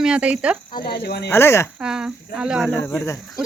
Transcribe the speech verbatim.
मी आता इथं आलोय का? हा आलो आलो बरं झालं.